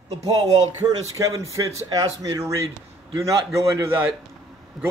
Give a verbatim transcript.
The Paul Walt Curtis, Kevin Fitz asked me to read, do not go into that